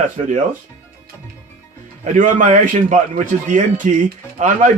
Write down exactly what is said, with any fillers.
videos. I do have my action button, which is the N key, on my